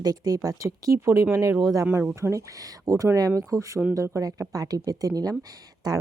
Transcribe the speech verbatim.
দেখতেই পাচ্ছ কি পরিমাণে রোদ আমার উঠোনে উঠোনে আমি খুব সুন্দর করে একটা পাটি পেতে নিলাম। তার